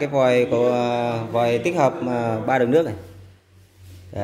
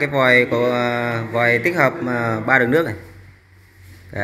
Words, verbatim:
Cái vòi của vòi tích hợp ba đường nước này.